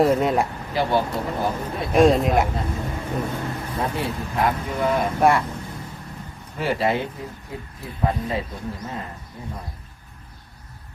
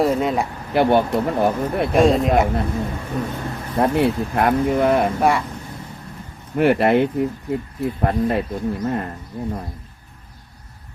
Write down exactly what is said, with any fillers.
เออนี่แหละเจ้าบอกตัวมันออกเรื่อยๆเออนี่แหละนั่นนัดนี่สิถามอยู่ว่าว่าเมื่อใดที่ที่ที่ฝันได้ตัวนี้มาแน่หน่อย